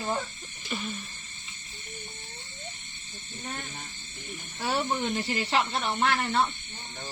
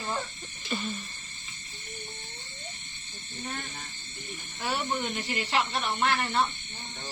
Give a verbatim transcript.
เออมือหนึ่งสิได้ช็อตก็ออกมาเลยเนาะ